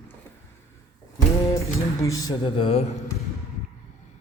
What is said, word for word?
Və bizim bu hissədə də